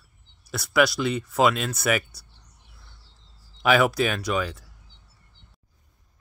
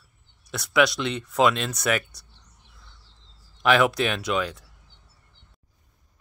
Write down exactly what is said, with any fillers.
especially for an insect. I hope they enjoy it.